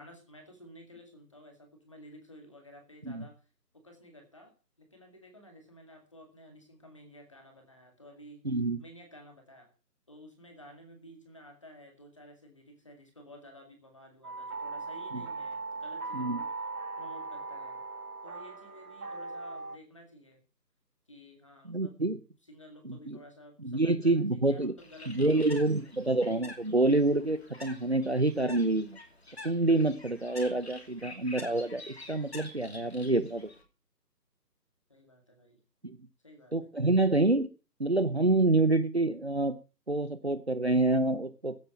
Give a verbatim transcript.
गाना मैं तो सुनने के लिए सुनता हूँ, ऐसा कुछ मैं लिरिक्स वगैरह पे ज़्यादा हुँ। फ़ोकस नहीं करता। लेकिन अभी देखो ना, जैसे मैंने आपको अपने हनी सिंह का मैनिएक गाना बताया, तो अभी हुँ, हुँ। मैनिएक गाना बताया, तो उसमें गाने में बीच में आता है दो चार ऐसे लिरिक्स है जिस पे बहुत ज़्यादा अभी बवाल हुआ था, जो थोड़ा सही हुँ। नहीं है, गलत चीज़ों को हुँ। प्रमोट करता है। तो ये चीज़ें भी थोड़ा-सा देखना चाहिए कि हाँ, नहीं मतलब ठीक सिंगर लोग को भी ये थोड़ा-सा ये सतर्क रहना चीज़ चाहिए कि बहुत हाँ, मतलब गलत नहीं है। बॉलीवुड बता तो रहा हूँ आपको, बॉलीवुड के खत्म होने का ही कारण यही है। कुंडी मत खड़काओ राजा सीधा अंदर आओ राजा, इसका मतलब क्या है आप मुझे ये बता दो? सही बात है भाई, सही तो बात है। कहीं न कहीं मतलब हम न्यूडिटी अ, को सपोर्ट कर रहे हैं, उसको